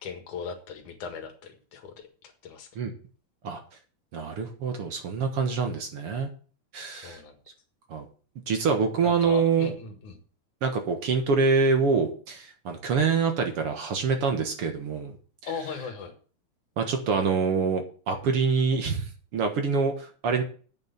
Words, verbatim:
健康だったり見た目だったりって方でやってますね。うん。あ、なるほど。そんな感じなんですね。そうなんです。あ、実は僕もあなんか、うんの、うんうん。なんかこう筋トレをあの去年あたりから始めたんですけれども、あ、はいはいはい。まあ、ちょっとあのアプリにアプリのあれ